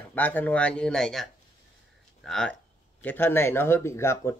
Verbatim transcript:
ba thân hoa như này nha. Đấy, cái thân này nó hơi bị gập một